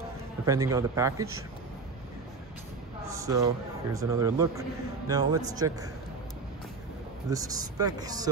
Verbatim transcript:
depending on the package. So here's another look. Now let's check this spec. So